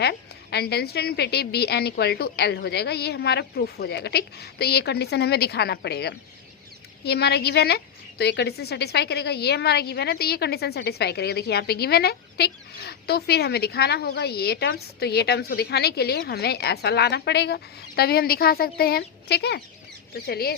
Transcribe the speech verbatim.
है and density B N equal to L हो जाएगा, ये हमारा प्रूफ हो जाएगा। ठीक, तो ये कंडीशन हमें दिखाना पड़ेगा। ये हमारा गिवन है तो ये कंडीशन सेटिस्फाई करेगा, ये हमारा गिवन है तो ये कंडीशन सेटिस्फाई करेगा। देखिए यहाँ पे गिवन है। ठीक, तो फिर हमें दिखाना होगा ये टर्म्स, तो ये टर्म्स को दिखाने के लिए हमें ऐसा लाना पड़ेगा, तभी हम दिखा सकते हैं। ठीक है, तो चलिए